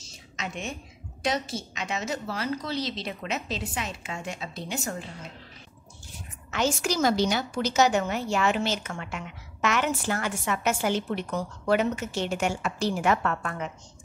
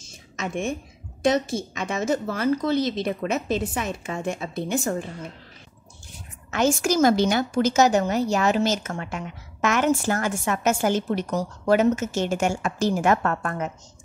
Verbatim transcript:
அது டர்க்கி அதாவது வான்கோழியை விட கூட பெருசாக இருக்காது அப்படின்னு சொல்கிறாங்க. ஐஸ்கிரீம் அப்படின்னா பிடிக்காதவங்க யாருமே இருக்க மாட்டாங்க. பேரண்ட்ஸ்லாம் அது சாப்பிட்டா சளி பிடிக்கும், உடம்புக்கு கெடுதல் அப்படின்னு தான் பார்ப்பாங்க.